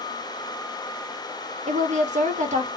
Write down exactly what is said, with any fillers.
It will be observed that Doctor